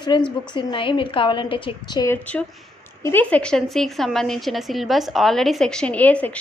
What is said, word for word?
Reference books ఉన్నాయి, మీరు కావాలంటే చెక్ చేయొచ్చు. ఇది సెక్షన్ సికి సంబంధించిన సిలబస్. ఆల్రెడీ సెక్షన్ ఏ సెక్షన్